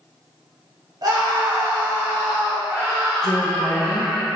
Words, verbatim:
George Martin